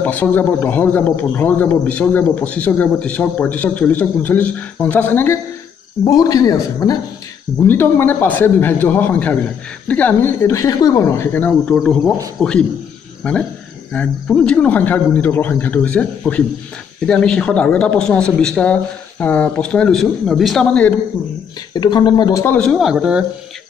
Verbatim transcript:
পাঁচক যাব দহক যাব পোন্ধৰক যাব বিছক যাব পঁচিছক যাব ত্ৰিছক পঁয়ত্ৰিছক চল্লিছক পঞ্চল্লিছ পঞ্চাছ এনেকৈ বহুতখিনি আছে মানে গুণিতক মানে পাঁচে বিভাজ্য হোৱা সংখ্যাবিলাক গতিকে আমি এইটো শেষ কৰিব নোৱাৰোঁ সেইকাৰণে উত্তৰটো হ'ব অসীম মানে কোনো যিকোনো সংখ্যাৰ গুণিতকৰ সংখ্যাটো হৈছে অসীম এতিয়া আমি শেষত আৰু এটা প্ৰশ্ন আছে বিছটা প্ৰশ্নই লৈছোঁ বিছটা মানে এইটো এইটো খণ্ডত মই দহটা লৈছোঁ আগতে